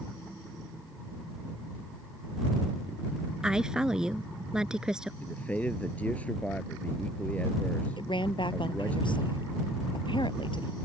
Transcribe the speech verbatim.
I follow you, Monte Cristo. Could the fate of the dear survivor be equally adverse? It ran back on Peter's side, apparently to